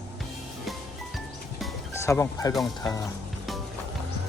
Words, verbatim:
사방 팔방 다